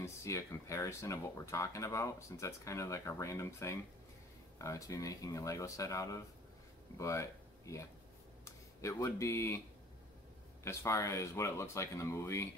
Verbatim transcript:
see a comparison of what we're talking about, since that's kind of like a random thing uh, to be making a Lego set out of. But yeah, it would be, as far as what it looks like in the movie,